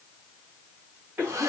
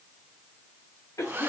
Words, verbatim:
(no speech)